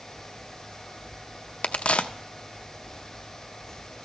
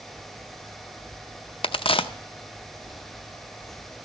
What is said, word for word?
(no speech)